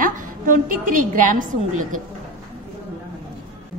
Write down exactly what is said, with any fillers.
Twenty three grams உங்களுக்கு.